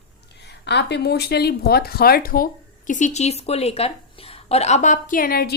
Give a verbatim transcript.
आप इमोशनली बहुत हर्ट हो किसी चीज को लेकर और अब आपकी एनर्जी